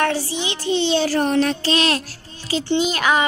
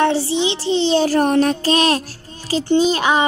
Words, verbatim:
अर्जी थी ये रौनकें कितनी